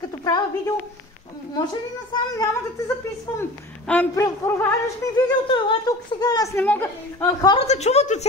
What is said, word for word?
Като правя видео, може ли насам? Няма да те записвам. Проваляш ми видеото, ела тук сега, аз не мога. Хората чуват от